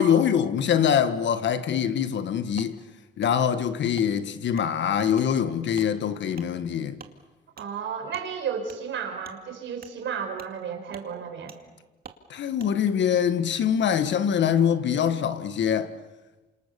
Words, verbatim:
游泳现在我还可以力所能及，然后就可以骑骑马、游游泳，这些都可以，没问题。哦，那边有骑马吗？就是有骑马的吗？那边泰国那边？泰国这边清迈相对来说比较少一些，